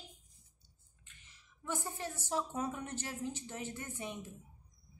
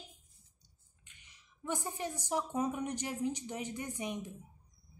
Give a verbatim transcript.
Você fez a sua compra no dia vinte e dois de dezembro.